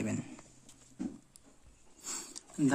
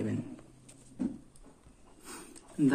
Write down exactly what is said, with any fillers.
দিবেন।